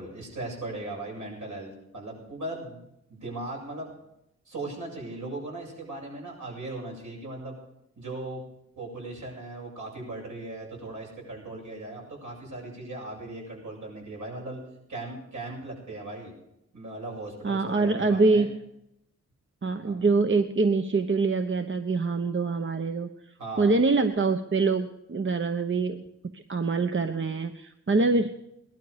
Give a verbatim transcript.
Stress बढ़ेगा भाई, mental health मतलब पूरा दिमाग मतलब सोचना चाहिए लोगों को ना, इसके बारे में ना अवेयर होना चाहिए कि मतलब जो पॉपुलेशन है वो काफ़ी बढ़ रही है तो थोड़ा इस पर कंट्रोल किया जाए। अब तो काफ़ी सारी चीज़ें आ भी रही है कंट्रोल करने के लिए भाई, मतलब कैंप कैंप लगते हैं भाई, मतलब हाँ, हॉस्पिटल्स और वगैरह में अभी जाते हैं। हाँ, हाँ जो एक इनिशिएटिव लिया गया था कि हम दो हमारे दो, मुझे नहीं हाँ लगता उस पे लोग जरा सा भी कुछ अमल कर रहे हैं। मतलब